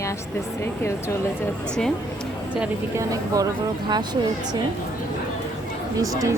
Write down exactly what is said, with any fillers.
আসতেছে, কেউ চলে যাচ্ছে। চারিদিকে অনেক বড় বড় ঘাস হয়েছে, বৃষ্টি